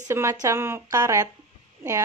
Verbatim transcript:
semacam karet ya.